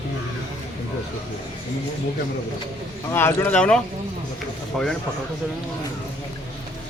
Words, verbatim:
ହଁ ଆଉ ଜଣେ ଯାଉନ ସଇଲାଣି ଫଟୋ ଉଠେଇ